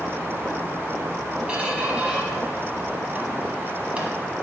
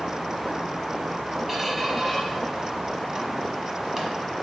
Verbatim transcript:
(no speech)